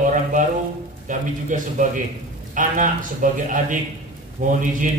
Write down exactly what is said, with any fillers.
Orang baru, kami juga sebagai anak, sebagai adik, mohon izin